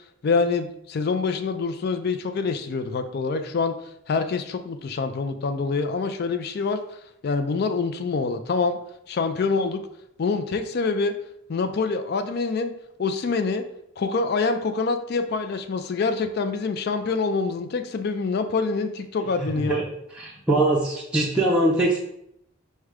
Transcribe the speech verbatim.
Ve hani sezon başında Dursun Özbek'i çok eleştiriyorduk haklı olarak. Şu an herkes çok mutlu şampiyonluktan dolayı. Ama şöyle bir şey var. Yani bunlar unutulmamalı. Tamam, şampiyon olduk. Bunun tek sebebi Napoli admininin Osimhen'i Koka, I am Kokonat diye paylaşması. Gerçekten bizim şampiyon olmamızın tek sebebi Napoli'nin TikTok admini ya. Valla ciddi anlamda tek